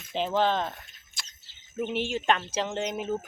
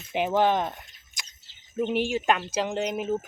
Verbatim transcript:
แต่ว่าลูกนี้อยู่ต่ำจังเลยไม่รู้